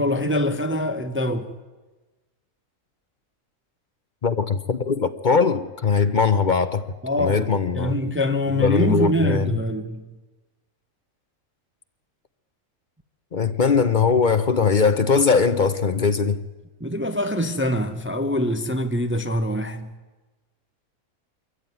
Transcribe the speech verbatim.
الوحيدة اللي خدها الدوري. لا لو كان خد دوري الأبطال كان هيضمنها بقى، أعتقد كان اه هيضمن كان كانوا بالون مليون في دور المية كمان. هيدوها له. أتمنى إن هو ياخدها. هي هتتوزع إمتى أصلا الجايزة دي؟ بتبقى في آخر السنة، في أول السنة الجديدة، شهر واحد.